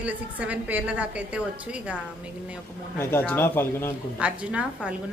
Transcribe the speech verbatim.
ఇలా six seven పేర్ల దాకా అయితే వచ్చు. ఇక మిగిలిన ఒక మూడు అర్జున ఫల్గుణ అనుకుంటా అర్జున ఫల్గుణ